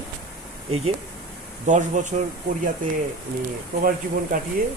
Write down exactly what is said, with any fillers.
এই যে দশ বছর কোরিয়াতে উনি প্রবাস জীবন কাটিয়ে